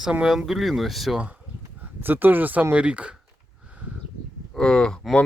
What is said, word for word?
Саме Андуліно, все. Це той же самий рік. Е,